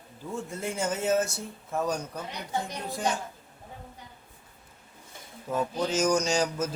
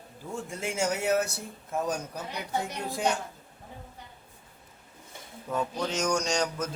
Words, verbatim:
દૂધ લઈને વૈયા પછી ખાવાનું કમ્પ્લીટ થઈ ગયું છે. તો પૂરીઓને બધું